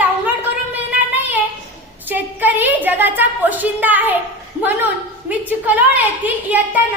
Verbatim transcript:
Download करून मिळणार नाहीये. शेतकरी जगाचा पोशिंदा आहे, म्हणून मी चिखलोड येथील इयत्ता